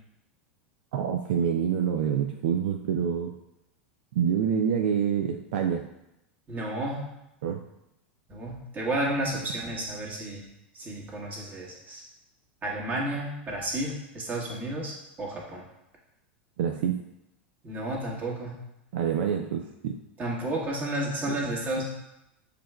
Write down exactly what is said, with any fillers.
O femenino no veo mucho fútbol, pero yo creería que España, No, ¿no? no. Te voy a dar unas opciones a ver si, si conoces de esas. Alemania, Brasil, Estados Unidos o Japón. Brasil, No, tampoco. Alemania, entonces sí. Tampoco, son las, son las de Estados Unidos.